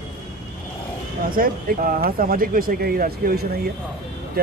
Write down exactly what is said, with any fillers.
साहेब, हा सामाजिक विषय काही राजकीय विषय नाही आहे.